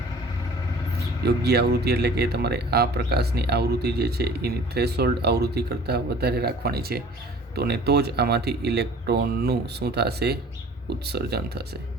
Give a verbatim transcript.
યોગ્ય આવૃત્તિ એટલે કે તમારે આ પ્રકાશની આવૃત્તિ જે છે એની થ્રેશોલ્ડ આવૃત્તિ કરતાં વધારે રાખવાની છે, તો ને તો જ આમાંથી ઇલેક્ટ્રોનનું શું થશે, ઉત્સર્જન થશે.